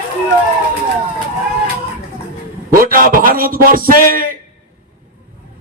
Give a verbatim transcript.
গোটা ভারতবর্ষে